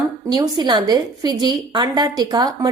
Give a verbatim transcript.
New Zealand, PG, Antarctica